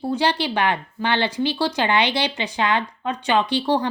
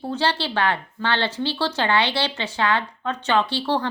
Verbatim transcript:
पूजा के बाद माँ लक्ष्मी को चढ़ाए गए प्रसाद और चौकी को हम